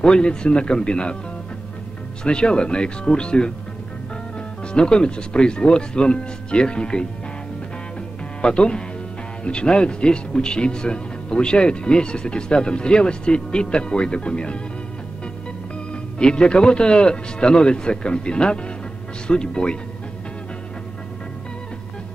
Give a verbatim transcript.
Школьницы на комбинат. Сначала на экскурсию, знакомятся с производством, с техникой. Потом начинают здесь учиться, получают вместе с аттестатом зрелости и такой документ. И для кого-то становится комбинат судьбой.